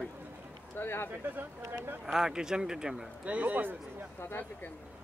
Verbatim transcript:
sir यहाँ पे हाँ किचन के कैमरा